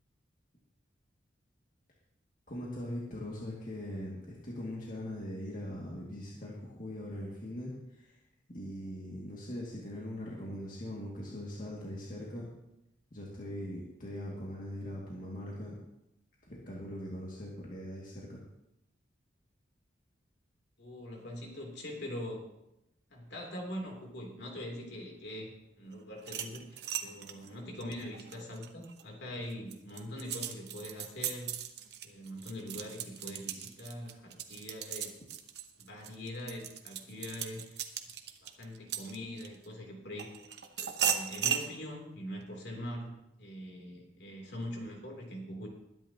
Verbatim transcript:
¿Cómo estás, Víctor? Vos sabés que estoy con muchas ganas de ir a visitar Jujuy ahora en el finde y no sé si tenés alguna recomendación, vos que sos de Salta y cerca. Yo estoy, estoy a- con ganas de ir a Pumamarca, que calculo que conocés porque es de ahí cerca. Hola, Juancito, che, pero ah, está, está bueno Jujuy. No te voy a decir que, que es un lugar terrible, pero no te conviene visitar Salta. Acá hay un montón de cosas que puedes hacer, eh, un montón de lugares que puedes visitar, actividades, variedades, actividades, bastante comida y cosas que por ahí, en mi opinión, y no es por ser mal, eh, eh, son mucho mejores que en Jujuy.